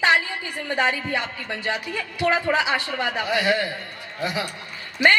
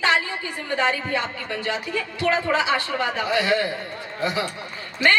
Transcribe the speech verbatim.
तालियों की जिम्मेदारी भी आपकी बन जाती है। थोड़ा थोड़ा आशीर्वाद आप है। मैं